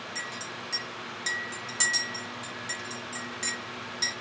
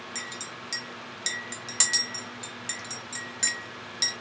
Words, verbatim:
(no speech)